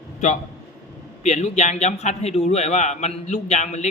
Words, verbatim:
เจาะเปลี่ยนลูกยางย้ำคัดให้ดูด้วยว่ามันลูกยางมันเล็ก